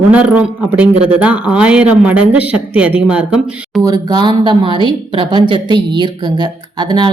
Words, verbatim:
உணர்றோம் அப்படிங்கிறது தான் ஆயிரம் மடங்கு சக்தி அதிகமா இருக்கும். ஒரு காந்த மாதிரி பிரபஞ்சத்தை ஈர்க்குங்க. அதனால